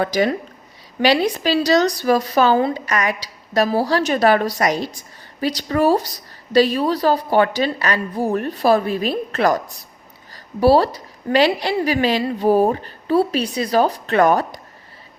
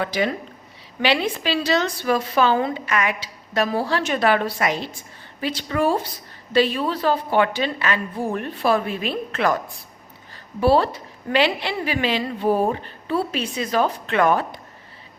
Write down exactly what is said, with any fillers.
Cotton. Many spindles were found at the Mohenjo-daro sites, which proves the use of cotton and wool for weaving cloths. Both men and women wore two pieces of cloth,